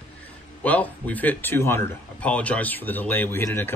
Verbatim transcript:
Well, we've hit two hundred. I apologize for the delay. We hit it in a couple